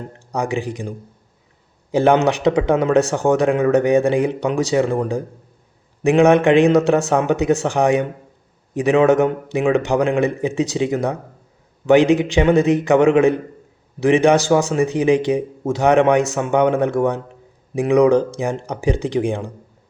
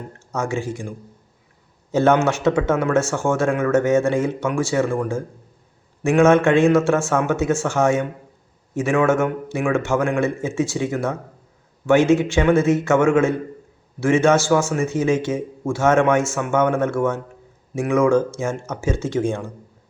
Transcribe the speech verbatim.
ആഗ്രഹിക്കുന്നു. എല്ലാം നഷ്ടപ്പെട്ട നമ്മുടെ സഹോദരങ്ങളുടെ വേദനയിൽ പങ്കുചേർന്നുകൊണ്ട് നിങ്ങളാൽ കഴിയുന്നത്ര സാമ്പത്തിക സഹായം ഇതിനോടകം നിങ്ങളുടെ ഭവനങ്ങളിൽ എത്തിച്ചിരിക്കുന്ന വൈദിക ക്ഷേമനിധി കവറുകളിൽ ദുരിതാശ്വാസ നിധിയിലേക്ക് ഉദാരമായി സംഭാവന നൽകുവാൻ നിങ്ങളോട് ഞാൻ അഭ്യർത്ഥിക്കുകയാണ്.